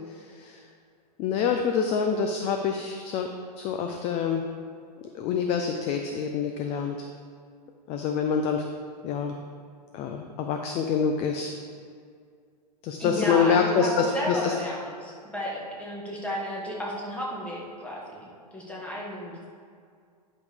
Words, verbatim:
Na ja, ich würde sagen, das habe ich so so auf der Universitätsebene gelernt. Also, wenn man dann, ja, äh, erwachsen genug ist, dass dass Ja, man also merkt, du dass hast das das dass selber das gelernt, bei ähm, durch deine d auf dem harten Weg quasi, durch deine eigenen